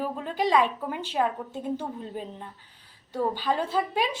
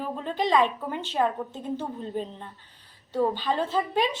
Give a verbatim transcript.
ভিডিওগুলোকে like comment share করতে কিন্তু ভুলবেন না। তো ভালো থাকবেন,